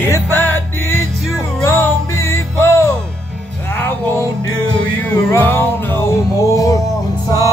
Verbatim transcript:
If I did you wrong before, I won't do you wrong no more.